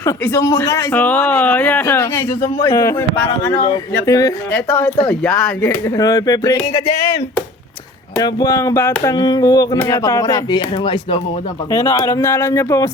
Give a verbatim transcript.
Isumbong ka na, isumbong oh, ka na. Yan. Ika niya, isusumbong, isumbong. Parang ano, ito, ito, yan. Oh, tingin ka, Jem. Yan po ang batang uwok ng tatay. Ano nga isdo mo doon? Ayan na, alam na alam niya po